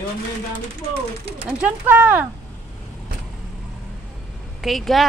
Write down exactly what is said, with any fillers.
Iwan mo yung gamit mo. Nandyan pa. Okay, guys.